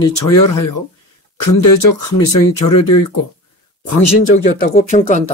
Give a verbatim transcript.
조열하여 근대적 합리성이 결여되어 있고 광신적이었다고 평가한다.